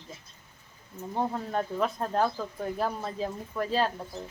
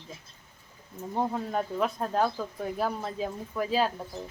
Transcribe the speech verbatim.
મોહનનાથ વરસાદ આવતો તો ગામમાં જ્યાં મૂકવા ગયા એટલે